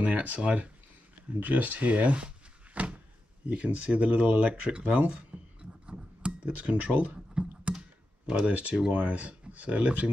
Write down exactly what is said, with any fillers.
on the outside, and just here you can see the little electric valve that's controlled by those two wires. So lifting